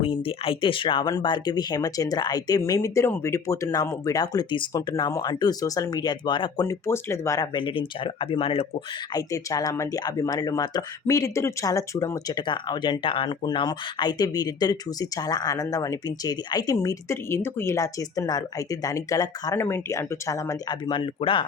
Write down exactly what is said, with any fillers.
అయిపోయింది. అయితే శ్రావణ్ భార్గవి హేమచంద్ర అయితే మేమిద్దరం విడిపోతున్నాము, విడాకులు తీసుకుంటున్నాము అంటూ సోషల్ మీడియా ద్వారా కొన్ని పోస్టుల ద్వారా వెల్లడించారు అభిమానులకు. అయితే చాలామంది అభిమానులు మాత్రం మీరిద్దరూ చాలా చూడముచ్చటగా జంట అనుకున్నాము, అయితే వీరిద్దరు చూసి చాలా ఆనందం అనిపించేది, అయితే మీరిద్దరు ఎందుకు ఇలా చేస్తున్నారు, అయితే దానికి గల కారణం ఏంటి అంటూ చాలామంది అభిమానులు కూడా